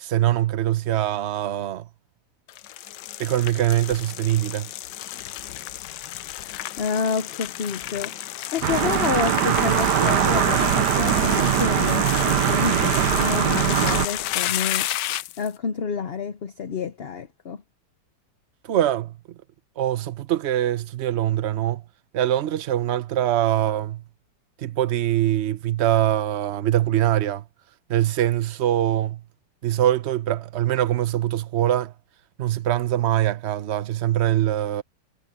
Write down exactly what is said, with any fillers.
se no non credo sia economicamente sostenibile. Ah, ho capito. E che allora a controllare questa dieta, ecco. Tu eh, ho saputo che studi a Londra, no? E a Londra c'è un'altra tipo di vita, vita culinaria, nel senso, di solito, i pra- almeno come ho saputo a scuola, non si pranza mai a casa, c'è sempre il,